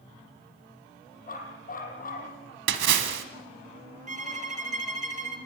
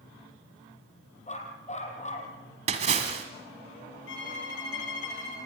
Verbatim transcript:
(no speech)